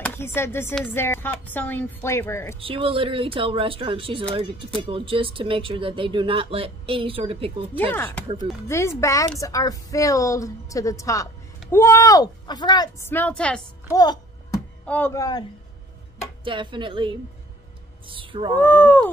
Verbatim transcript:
He said this is their top selling flavor. She will literally tell restaurants she's allergic to pickle just to make sure that they do not let any sort of pickle touch yeah. her food. These bags are filled to the top. Whoa! I forgot smell test. Whoa! Oh God. Definitely strong. Woo!